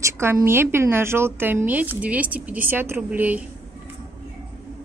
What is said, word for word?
Мебельная, желтая медь, двести пятьдесят рублей.